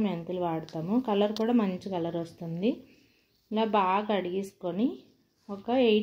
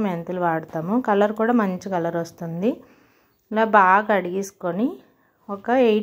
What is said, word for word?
మెంతులు వాడతాము. కలర్ కూడా మంచి కలర్ వస్తుంది. ఇలా బాగా కడిగేసుకొని ఒక ఎయిట్